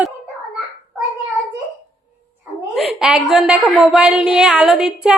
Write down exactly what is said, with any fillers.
একজন দেখো মোবাইল নিয়ে আলো দিচ্ছে।